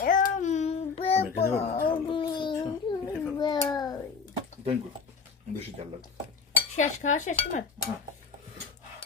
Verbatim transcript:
শেষ খাওয়া শেষ তোমার?